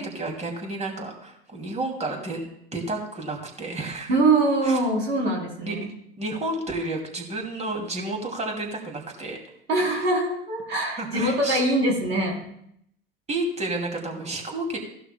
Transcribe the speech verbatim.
時は逆になんかこう日本から出出たくなくてああ、そうなんですね。に日本というよりは自分の地元から出たくなくて地元がいいんですね。いいっていうよりはなんか多分飛行機